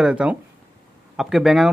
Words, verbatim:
रहता हूँ, आपके बैंक अकाउंट